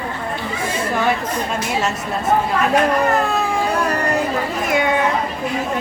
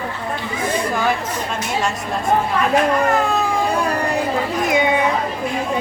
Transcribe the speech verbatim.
So, ito po kami. Last, last. Hello! Hi! We're here.